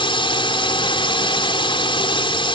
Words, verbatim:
(no speech)